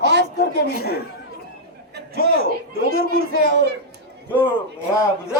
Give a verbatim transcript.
खास करके भी जो डूंगरपुर से और जो यहाँ